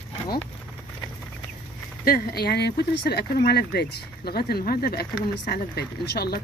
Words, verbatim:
اهو. ده يعني كنت لسه باكلهم على فبادي لغايه النهارده، باكلهم لسه على فبادي ان شاء الله